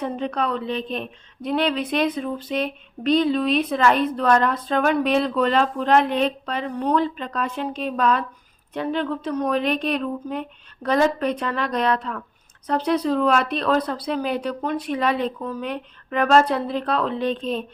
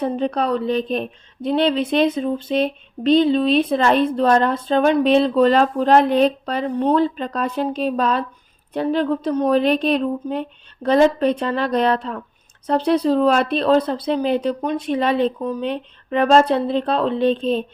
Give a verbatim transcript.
चंद्र का उल्लेख है, जिन्हें विशेष रूप से बी लुईस राइस द्वारा श्रवणबेलगोलापुरा लेख पर मूल प्रकाशन के बाद चंद्रगुप्त मौर्य के रूप में गलत पहचाना गया था। सबसे शुरुआती और सबसे महत्वपूर्ण शिलालेखों में प्रभाचंद्र का उल्लेख है,